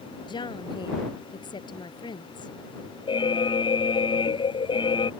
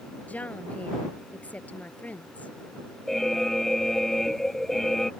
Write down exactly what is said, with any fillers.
John hated except to my friends.